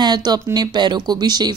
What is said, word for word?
है तो अपने पैरों को भी शेव